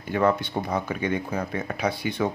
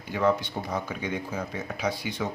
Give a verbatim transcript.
जब आप इसको भाग करके देखो यहाँ पे अट्ठासी सौ